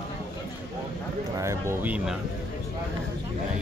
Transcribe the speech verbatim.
Trae bobina.